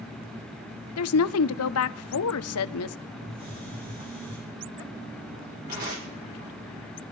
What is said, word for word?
There's nothing to go back for, said Miss